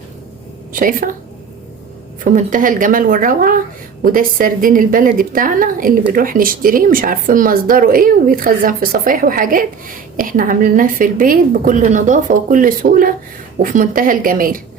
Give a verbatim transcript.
شايفه في منتهى الجمال والروعه. وده السردين البلدي بتاعنا اللي بنروح نشتريه مش عارفين مصدره ايه، وبيتخزن في صفايح وحاجات. احنا عامليناه في البيت بكل نظافه وكل سهوله وفي منتهى الجمال.